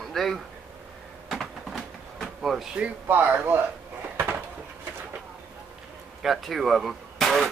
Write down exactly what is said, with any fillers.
Do well, shoot fire. Look, got two of them.